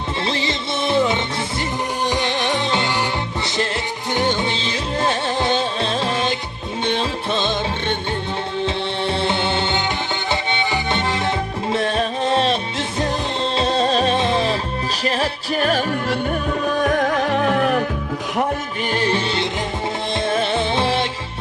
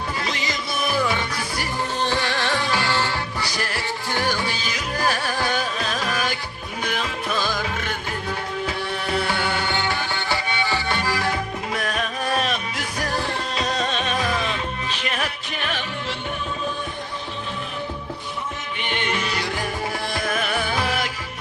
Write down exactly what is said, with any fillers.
Uygur kızı çekti yüreğinin tarını ben düzem çeken güne kalbi